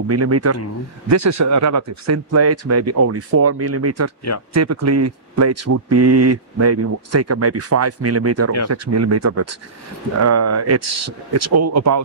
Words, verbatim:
millimeter. Mm-hmm. This is a relative thin plate, maybe only four millimeter. Yeah. Typically, plates would be maybe thicker, maybe five millimeter or yeah. six millimeter. But uh, it's it's all about